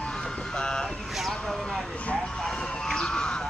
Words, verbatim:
ಸ್ವಲ್ಪ